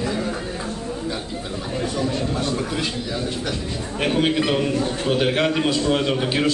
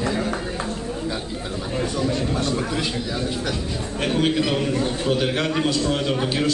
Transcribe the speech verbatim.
Έχουμε και τον πρωτεργάτη μας πρόεδρο, τον κύριο